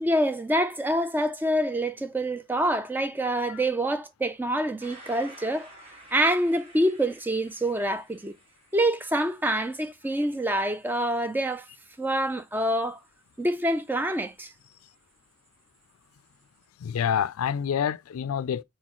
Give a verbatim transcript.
Yes, that's uh, such a relatable thought. Like uh, they watch technology, culture, and the people change so rapidly. Like sometimes it feels like uh, they are from a different planet. Yeah, and yet, you know, they